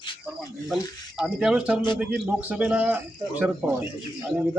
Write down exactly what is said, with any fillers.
पण आम्ही त्यावेळेस ठरवलं होतं की लोकसभेला शरद पवार आणि